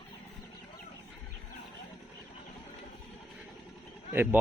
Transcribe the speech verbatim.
এই